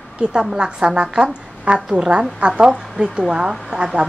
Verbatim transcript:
kita melaksanakan aturan atau ritual keagamaan.